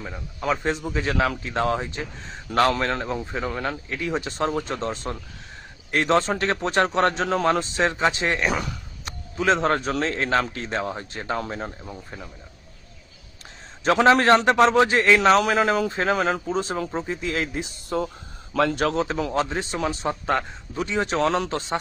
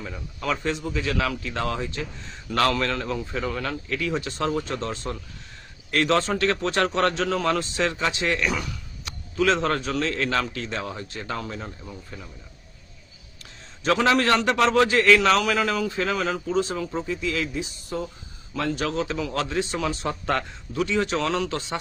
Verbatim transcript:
Phenomenon. আমার ফেসবুকে যে নামটি দেওয়া হয়েছে নাও মেনন এবং ফেনোমেনন, এটি হচ্ছে সর্বোচ্চ দর্শন। এই দর্শনটিকে প্রচার করার জন্য মানুষের কাছে তুলে ধরার জন্যই এই নামটি দেওয়া হয়েছে নাও মেনন এবং ফেনোমেনন। যখন আমি জানতে পারবো যে এই নাও মেনন এবং ফেনোমেনন, পুরুষ এবং প্রকৃতি, এই দৃশ্যমান জগৎ এবং অদৃশ্যমান সত্তা দুটি হচ্ছে অনন্ত